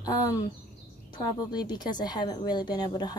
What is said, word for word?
Um, probably because I haven't really been able to hunt